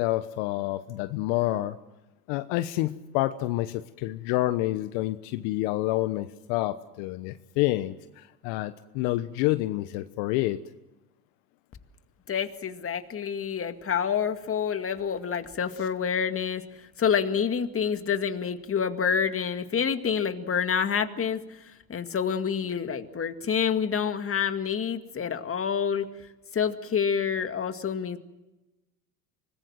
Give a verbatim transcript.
Self of that more. Uh, I think part of my self care journey is going to be allowing myself to new things and not judging myself for it. That's exactly a powerful level of like self-awareness. So like needing things doesn't make you a burden. If anything, like burnout happens. And so when we like pretend we don't have needs at all, self-care also means